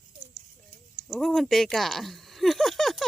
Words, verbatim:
โอ้คนเตะกะ